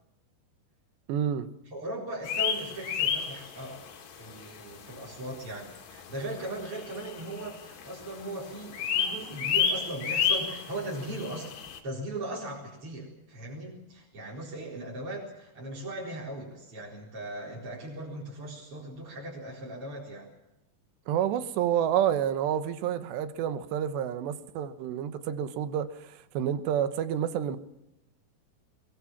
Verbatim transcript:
امم. في اوروبا الساوند افكتس بتاخد حقها في في الاصوات يعني. ده غير كمان غير كمان ان هو اصلا هو في جزء كبير اصلا بيحصل هو تسجيله اصلا، تسجيله ده اصعب بكتير، فاهمني؟ يعني بص ايه الادوات انا مش واعي بيها قوي، بس يعني انت انت اكيد برضو انت في ورش الصوت ادوك حاجات في الادوات يعني. هو بص هو اه يعني هو في شوية حاجات كده مختلفة، يعني مثلا ان انت تسجل صوت ده، فان انت تسجل مثلا